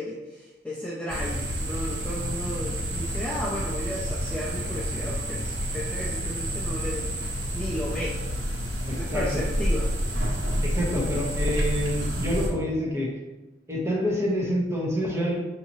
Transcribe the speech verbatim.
ese drive, no, todo el mundo dice, ah, bueno, voy a saciar mi curiosidad, porque gente que simplemente no le, ni lo ve, es perceptivo. Exacto, pero eh, yo lo que voy a decir que eh, tal vez en ese entonces ya